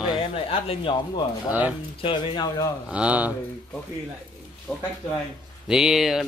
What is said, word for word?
Để em lại add lên nhóm của bọn à. em chơi với nhau cho. À. Có khi lại có cách cho anh. Thì